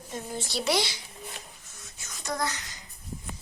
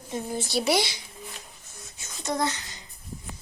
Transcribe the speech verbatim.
Gördüğünüz gibi. Şurada da